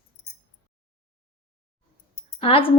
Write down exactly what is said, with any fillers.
आज